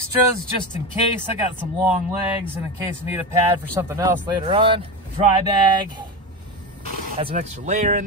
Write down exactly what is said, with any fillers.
Extras just in case. I got some long legs and in case I need a pad for something else later on. Dry bag has an extra layer in